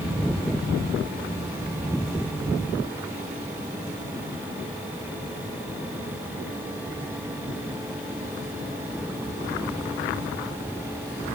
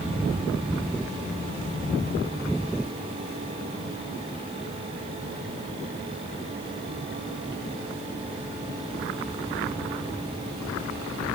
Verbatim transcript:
(no speech)